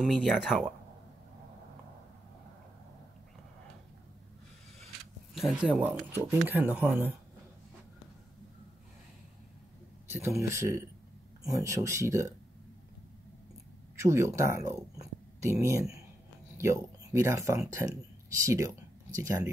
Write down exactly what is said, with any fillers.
media tower。那再往左边看的话呢，这栋就是我很熟悉的住友大楼，里面有 Villa Fountain 细流这家旅